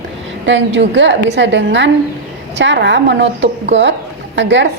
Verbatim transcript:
Dan juga bisa dengan cara menutup got agar